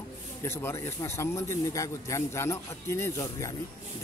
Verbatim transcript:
त्यसो भएर यसमा सम्बन्धित निकायको ध्यान जान अति नै जरुरी हामी